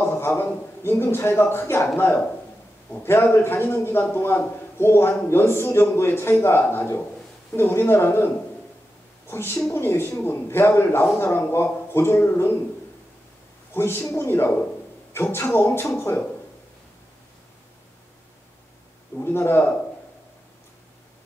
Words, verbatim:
가면 임금 차이가 크게 안 나요. 대학을 다니는 기간 동안 그 한 연수 정도의 차이가 나죠. 근데 우리나라는 거의 신분이에요, 신분. 대학을 나온 사람과 고졸은 거의 신분이라고요. 격차가 엄청 커요. 우리나라